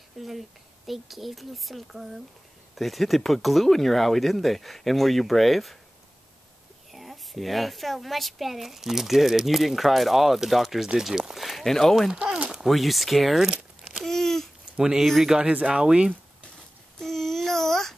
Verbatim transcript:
and then they gave me some glue. They did. They put glue in your owie, didn't they? And were you brave? Yes. Yeah. I felt much better. You did, and you didn't cry at all at the doctors, did you? And Owen, were you scared mm. when Avery got his owie? No.